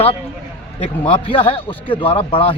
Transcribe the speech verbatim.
एक माफिया है, उसके द्वारा बड़ा